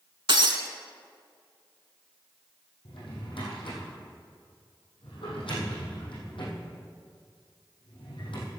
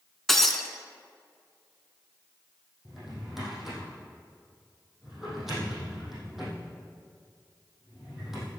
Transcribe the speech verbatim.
(no speech)